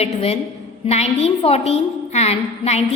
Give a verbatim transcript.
between nineteen fourteen and nineteen